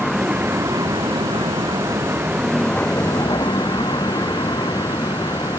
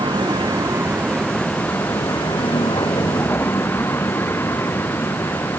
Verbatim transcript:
(no speech)